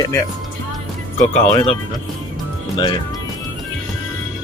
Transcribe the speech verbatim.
เนี่ยเก่าๆเนี่ยต้องนะใน